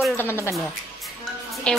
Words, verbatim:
teman-teman ya.